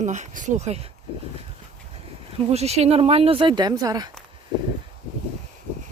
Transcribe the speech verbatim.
На, слухай. Може ще й нормально зайдемо зараз.